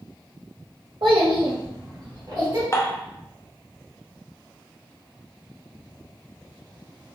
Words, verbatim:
Hola, miren. Esto...